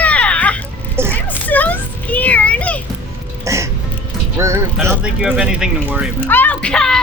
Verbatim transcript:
I'm so scared. I don't think you have anything to worry about. Okay!